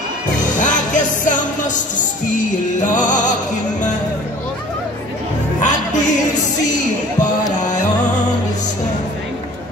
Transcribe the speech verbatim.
I guess I must just be a lucky man. I didn't see it, but I understand.